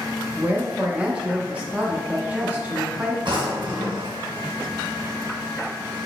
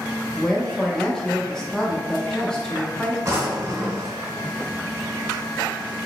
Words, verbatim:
Wherefore Antiochus thought it but just to requite them.